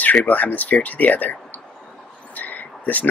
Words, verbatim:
cerebral hemisphere to the other. This